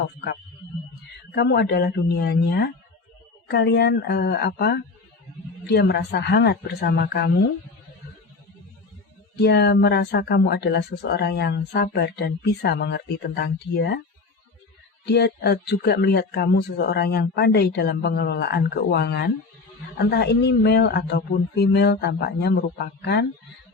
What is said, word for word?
Love Cup. Kamu adalah dunianya. Kalian uh, apa? Dia merasa hangat bersama kamu. Dia merasa kamu adalah seseorang yang sabar dan bisa mengerti tentang dia. Dia uh, juga melihat kamu seseorang yang pandai dalam pengelolaan keuangan. Entah ini male ataupun female, tampaknya merupakan